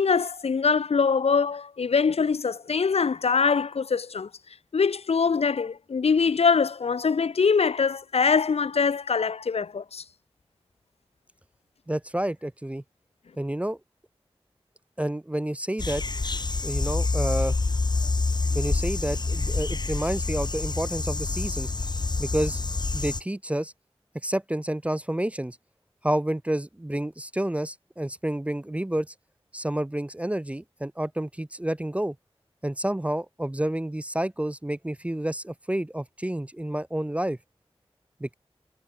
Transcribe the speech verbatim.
A single flower eventually sustains entire ecosystems, which proves that individual responsibility matters as much as collective efforts. That's right, actually. And you know, and when you say that, you know, uh, when you say that, uh, it reminds me of the importance of the seasons because they teach us acceptance and transformations. How winters bring stillness, and spring bring rebirths, summer brings energy, and autumn teaches letting go. And somehow, observing these cycles make me feel less afraid of change in my own life.